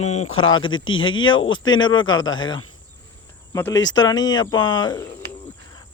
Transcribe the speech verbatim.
ਨੂੰ ਖੁਰਾਕ ਦਿੱਤੀ ਹੈਗੀ ਆ ਉਸ 'ਤੇ ਨਿਰਭਰ ਕਰਦਾ ਹੈਗਾ। ਮਤਲਬ ਇਸ ਤਰ੍ਹਾਂ ਨਹੀਂ ਆਪਾਂ